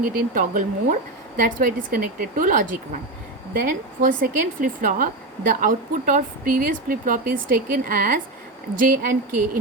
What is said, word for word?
it in toggle mode. That's why it is connected to logic one. Then for second flip flop, the output of previous flip flop is taken as J and K